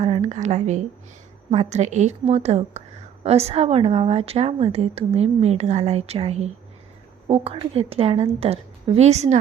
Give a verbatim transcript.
सारण घालावे. मात्र एक मोदक असा बनवावा ज्यामध्ये तुम्ही मीठ घालायचे आहे. उकड घेतल्यानंतर वीज